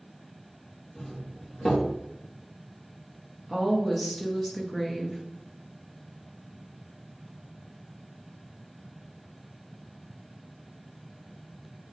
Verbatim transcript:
All was still as the grave.